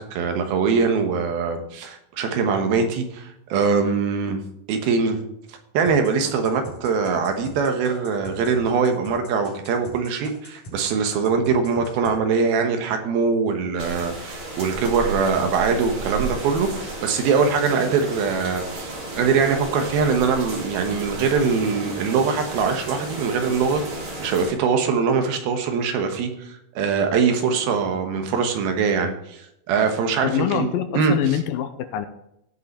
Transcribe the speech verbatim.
لغويًا و وشكل معلوماتي. آمم، إيه تاني؟ يعني هيبقى ليه استخدامات آه، عديدة غير غير إن هو يبقى مرجع وكتاب وكل شيء، بس الاستخدامات دي ربما تكون عملية يعني لحجمه وال والكِبَر آه، أبعاده والكلام ده كله. بس دي أول حاجة أنا قادر آه، قادر يعني أفكّر فيها، لإن أنا م يعني من غير ال اللغة حتى لو عايش لوحدي، من غير اللغة مش هيبقى في تواصل، ولو ما فيش تواصل مش هيبقى في آآ أي فرصة من فرص النجاة يعني. آآ فمش عارف زي ما أنا يمكن قُلت لك إمم. أصلًا إن أنت لوحدك على